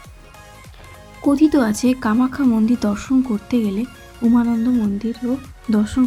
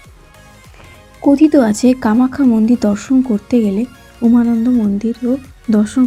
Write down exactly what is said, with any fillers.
কথিত আছে কামাখ্যা মন্দির দর্শন করতে গেলে উমানন্দ মন্দিরও দর্শন